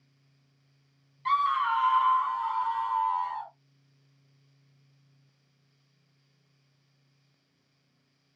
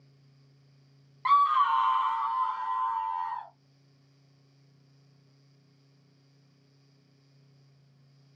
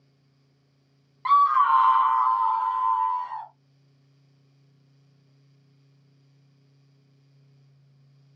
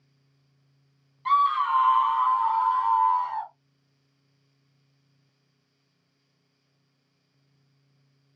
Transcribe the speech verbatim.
(no speech)